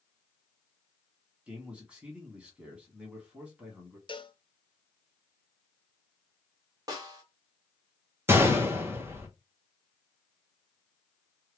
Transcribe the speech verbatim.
Game was exceedingly scarce, and they were forced by hunger.